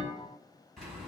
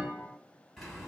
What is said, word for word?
(no speech)